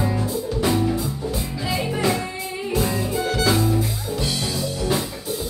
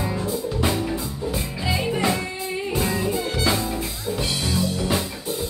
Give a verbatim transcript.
(no speech)